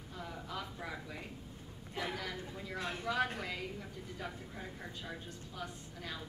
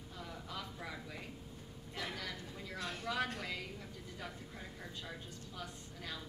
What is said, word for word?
uh, off Broadway. And then when you're on Broadway, you have to deduct the credit card charges plus an alibi